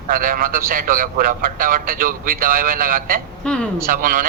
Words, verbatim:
अरे मतलब सेट हो गया पूरा, फट्टा वट्टा जो भी दवाई वाई लगाते हैं सब उन्होंने